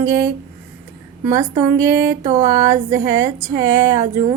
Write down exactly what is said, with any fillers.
होंगे मस्त होंगे। तो आज है छः जून